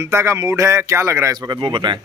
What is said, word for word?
जनता का मूड है, क्या लग रहा है इस वक्त वो बताएं।